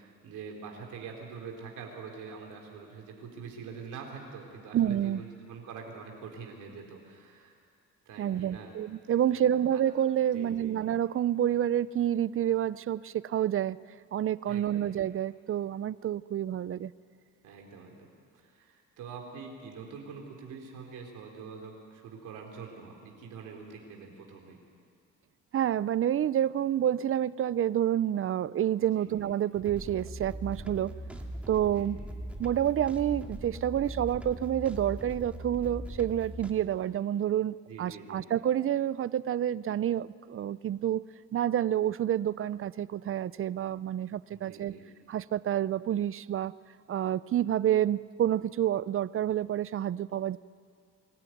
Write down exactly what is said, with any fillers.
যে বাসা থেকে এত দূরে থাকার পরে যে আমাদের আশেপাশে যে প্রতিবেশীগুলো যদি না থাকতো কিন্তু আসলে হুম। জীবন জীবন করা কিন্তু অনেক কঠিন হয়ে যেত। তাই একদম। না? এবং আ সেরমভাবে করলে জি, মানে জি। নানা রকম পরিবারের কি রীতি-রেওয়াজ সব শেখাও যায়। অনেক অন্য, অন্য একদম, একদম। জায়গায়। তো আমার তো খুবই ভালো লাগে। একদম, একদম। তো আপনি কি নতুন কোনো প্রতিবেশীর সঙ্গে স যোগাযোগ শুরু করার জন্য আপনি কি ধরনের উদ্যোগ নেবেন প্রথম এ? হ্যাঁ, মানে ওই যেরকম বলছিলাম একটু আগে ধরুন আ এই যে জি। নতুন আমাদের প্রতিবেশী এসছে এক মাস হলো। তো জি, জি। মোটামুটি আমি চেষ্টা করি সবার প্রথম এ যে দরকারি তথ্যগুলো সেগুলো আরকি দিয়ে দেওয়ার। যেমন ধরুন জি, আশ জি, জি। আশা করি যে হয়তো তাদের জানি ক কিন্তু না জানলেও ওষুধের দোকান কাছে কোথায় আছে বা মানে সবচেয়ে জি, কাছে জি, জি। হাসপাতাল বা পুলিশ বা আ কিভাবে কোনো কিছু অ দরকার হলে পরে সাহায্য পাওয়া